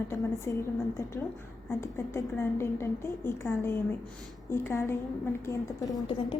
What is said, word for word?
అంటే మన శరీరం అంతట్లో అతిపెద్ద గ్లాండ్ ఏంటంటే ఈ కాలేయమే. ఈ కాలేయం మనకి ఎంత పొడవు ఉంటుందంటే